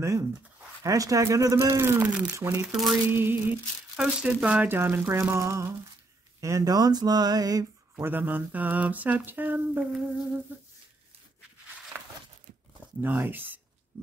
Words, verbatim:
Moon. Hashtag Under the Moon twenty-three. Hosted by Diamond Grandma. And Dawn's Life for the month of September. Nice.